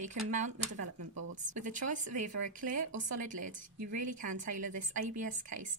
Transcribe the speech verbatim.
You can mount the development boards. With the choice of either a clear or solid lid, you really can tailor this A B S case